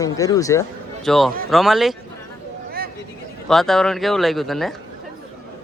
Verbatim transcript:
કર્યું છે જો રોમાલી વાતાવરણ કેવું લાગ્યું તને